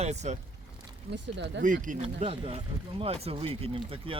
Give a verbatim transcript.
Мы сюда, да? Выкинем, да, да, отломается, выкинем. Так я